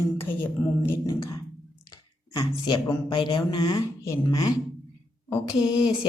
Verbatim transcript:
ขยับมุมนิดนึงค่ะอ่ะเสียบลงไปแล้วนะเห็นไหมโอเคเสียบ